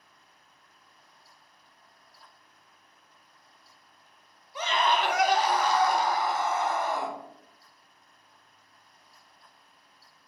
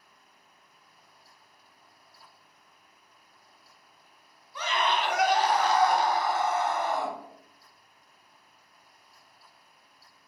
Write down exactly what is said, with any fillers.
(no speech)